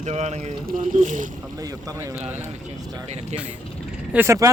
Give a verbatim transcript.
ਇਹ ਸਰਪੰਚ